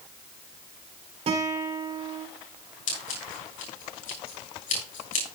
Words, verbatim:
(no speech)